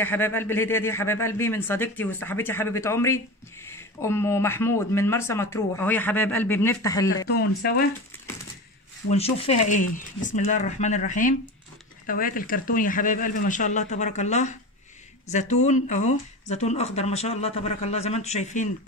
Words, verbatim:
يا حبايب قلبي الهديه دي يا حبايب قلبي من صديقتي وصاحبتي حبيبه عمري ام محمود من مرسى مطروح اهو يا حبايب قلبي. بنفتح الكرتون سوا ونشوف فيها ايه. بسم الله الرحمن الرحيم. محتويات الكرتون يا حبايب قلبي ما شاء الله تبارك الله. زيتون اهو، زيتون اخضر ما شاء الله تبارك الله زي ما انتم شايفين